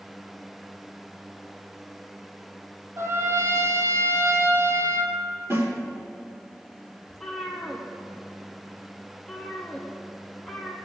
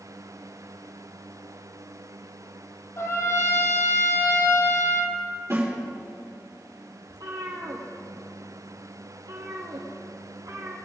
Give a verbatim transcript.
(no speech)